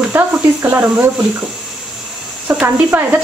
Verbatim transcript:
கொடுத்தா குட்டீஸ்க்கெல்லாம் ரொம்பவே பிடிக்கும். ஸோ கண்டிப்பாக இதை